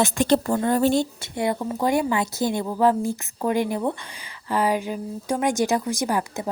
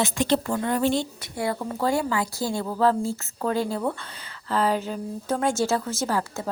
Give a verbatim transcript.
দশ থেকে পনেরো মিনিট এরকম করে মাখিয়ে নেব বা মিক্স করে নেব। আর তোমরা যেটা খুশি ভাবতে পারো।